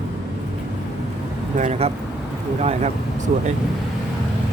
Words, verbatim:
เลยนะครับดูได้ครับสวย